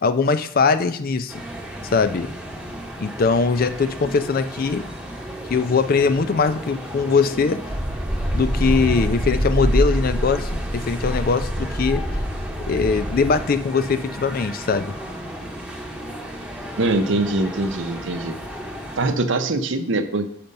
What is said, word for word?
algumas falhas nisso, sabe? Então, já estou te confessando aqui que eu vou aprender muito mais do que com você, do que referente a modelo de negócio, referente ao negócio, do que é, debater com você efetivamente, sabe? Não, entendi, entendi, entendi. Faz total sentido, né? Por-